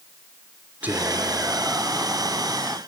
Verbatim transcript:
Der